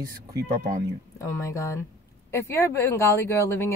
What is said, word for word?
creep up on you. Oh my god. If you're a Bengali girl living in